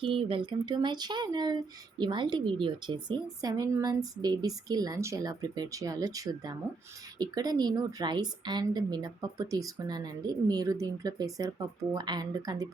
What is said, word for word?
అందరికీ welcome to my channel. ఇవాల్టి video వచ్చేసి సెవెన్ మంత్స్ బేబీస్కి లంచ్ ఎలా ప్రిపేర్ చేయాలో చూద్దాము. ఇక్కడ నేను రైస్ అండ్ మినప్పప్పు తీసుకున్నానండి. మీరు దీంట్లో పెసరపప్పు అండ్ కంది